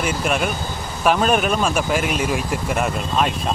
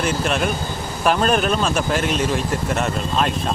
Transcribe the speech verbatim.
இருக்கிறார்கள். தமிழர்களும் அந்த பெயர்கள் நிர்வகித்திருக்கிறார்கள். ஆயிஷா.